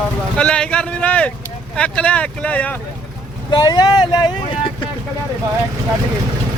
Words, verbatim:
ਲੈ ਕਰਨ ਵੀਰੇ ਇੱਕ ਲਿਆ ਇੱਕ ਲਿਆ ਲੈ ਲੈ ਲੈ ਇੱਕ ਇੱਕ ਲਿਆ ਰੇ ਬਾ ਇੱਕ ਕੱਢ ਕੇ